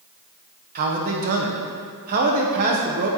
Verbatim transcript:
How had they done it? How had they passed the rope